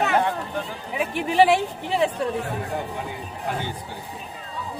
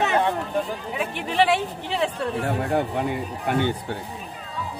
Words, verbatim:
এটা কি দিলে নাই? কিনে স্প্রে দিছেন? এটা পানি পানি স্প্রে।